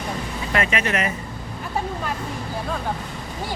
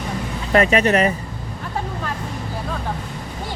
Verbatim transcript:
แปลกใจจะได้อัตโนมัติดีแต่รถแบบนี่